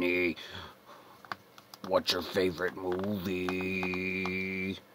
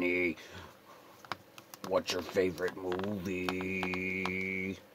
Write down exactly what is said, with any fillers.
What's your favorite movie?